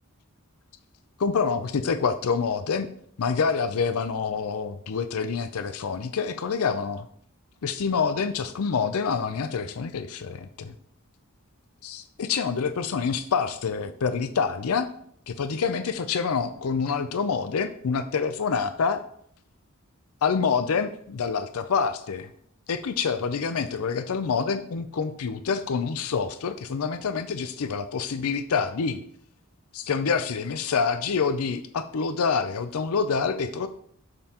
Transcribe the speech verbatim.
Compravano questi tre quattro modem, magari avevano due tre linee telefoniche e collegavano questi modem, ciascun modem a una linea telefonica differente. E c'erano delle persone in sparse per l'Italia che praticamente facevano con un altro modem una telefonata al modem dall'altra parte. E qui c'era praticamente collegato al modem un computer con un software che fondamentalmente gestiva la possibilità di scambiarsi dei messaggi o di uploadare o downloadare dei, pro-